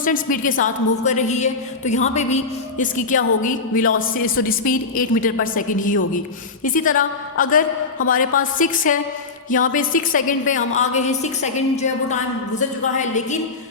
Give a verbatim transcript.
Speed के साथ move कर रही है, तो यहाँ पे भी इसकी क्या होगी, velocity sorry speed at metre पर सेकंड ही होगी। इसी तरह अगर हमारे पास सिक्स है, यहाँ पे सिक्स सेकंड पे हम आ गए हैं, सिक्स सेकंड जो है वो टाइम गुजर चुका है, लेकिन